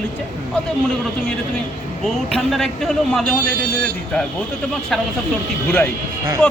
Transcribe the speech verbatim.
দিচ্ছে অতএব মনে করো তুমি এটা তুমি বউ ঠান্ডা রাখতে হলেও মাঝে মাঝে এটা দিতে হয়। বউ তো তোমাকে সারা বছর তোর কি ঘুরাই